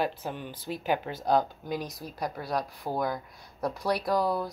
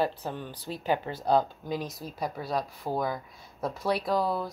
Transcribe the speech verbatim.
Cut some sweet peppers up, mini sweet peppers up for the Plecos.